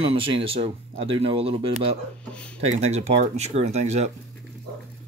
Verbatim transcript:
I'm a machinist, so I do know a little bit about taking things apart and screwing things up.